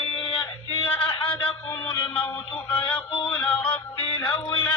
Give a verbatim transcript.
يأتي أحدكم الموت فيقول رب لولا